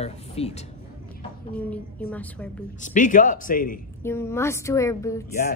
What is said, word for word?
Feet. You, you must wear boots. Speak up, Sadie. You must wear boots. Yes.